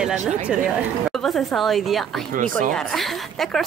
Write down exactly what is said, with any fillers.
La noche de hoy. ¿Qué hemos estado hoy día? Ay, mi collar.